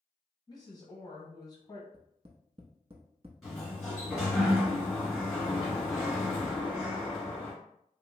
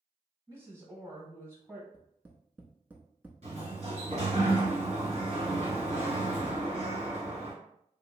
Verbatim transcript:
Missus Orr, who was quite